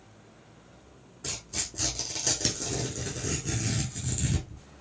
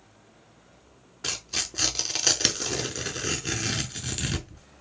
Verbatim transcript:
(no speech)